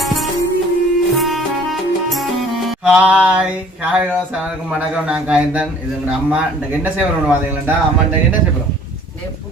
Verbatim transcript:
Hi hi வணக்கம் நான் காயந்தன். இது எங்கள் அம்மா இன்றைக்கு என்ன செய்யறோம் பார்த்தீங்களா? அம்மா இன்றைக்கு என்ன செய்யறோம்?